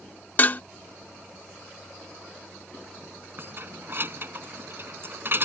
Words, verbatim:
(no speech)